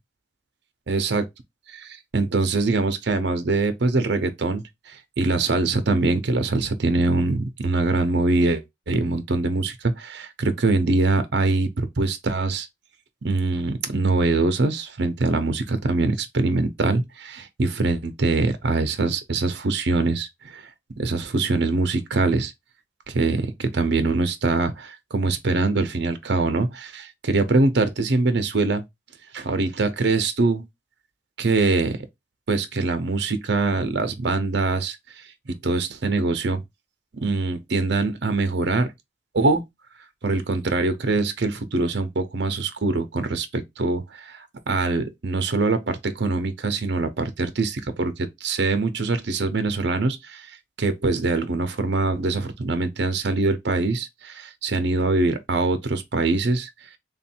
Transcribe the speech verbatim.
Exacto. Entonces, digamos que además de, pues, del reggaetón y la salsa también, que la salsa tiene un- una gran movida y un montón de música, creo que hoy en día hay propuestas mm, novedosas frente a la música también experimental y frente a esas, esas fusiones, esas fusiones musicales que, que también uno está como esperando al fin y al cabo, ¿no? Quería preguntarte si en Venezuela, ahorita crees tú que pues que la música, las bandas y todo este negocio mm, tiendan a mejorar o por el contrario crees que el futuro sea un poco más oscuro con respecto al no solo a la parte económica sino a la parte artística, porque sé de muchos artistas venezolanos que pues de alguna forma desafortunadamente han salido del país, se han ido a vivir a otros países